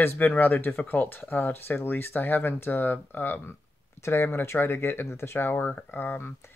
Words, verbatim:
It's been rather difficult, uh, to say the least. I haven't, uh, um, today I'm going to try to get into the shower, um,